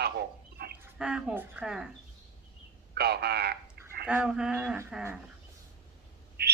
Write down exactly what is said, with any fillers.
ห้าหกห้าหกค่ะเก้าห้าเก้าห้าค่ะ